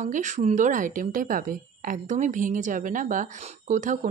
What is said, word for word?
সঙ্গে সুন্দর আইটেমটাই পাবে, একদমই ভেঙে যাবে না বা কোথাও